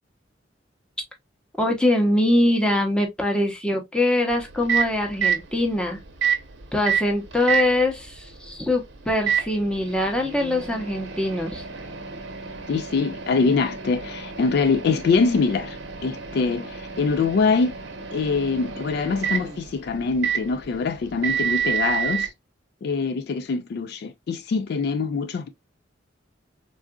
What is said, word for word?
Oye, mira, me pareció que eras como de Argentina. Tu acento es súper similar al de los argentinos. Sí, sí, adivinaste. En realidad es bien similar. Este, en Uruguay, eh, bueno, además estamos físicamente, no geográficamente muy pegados. Eh, viste que eso influye. Y sí tenemos muchos